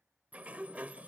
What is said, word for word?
(no speech)